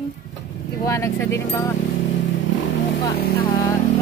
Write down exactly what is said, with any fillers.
Iwanag sa din ba muka. Uh,